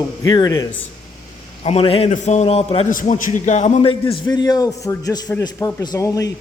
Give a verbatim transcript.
Here it is. I'm gonna hand the phone off, but I just want you to go. I'm gonna make this video for just for this purpose only.